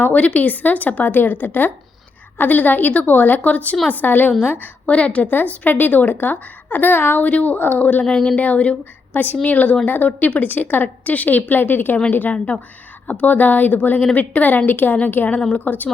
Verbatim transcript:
ഒരു പീസ് ചപ്പാത്തി എടുത്തിട്ട് അതിലിതാ ഇതുപോലെ കുറച്ച് മസാല ഒന്ന് ഒരറ്റത്ത് സ്പ്രെഡ് ചെയ്ത് കൊടുക്കുക. അത് ആ ഒരു ഉരുളക്കിഴങ്ങിൻ്റെ ആ ഒരു പശിമയുള്ളത് കൊണ്ട് അത് ഒട്ടിപ്പിടിച്ച് കറക്റ്റ് ഷേപ്പിലായിട്ട് ഇരിക്കാൻ വേണ്ടിയിട്ടാണ് കേട്ടോ. അപ്പോൾ അതാ ഇതുപോലെ ഇങ്ങനെ വിട്ട് വരാണ്ടിരിക്കാനൊക്കെയാണ് നമ്മൾ കുറച്ച്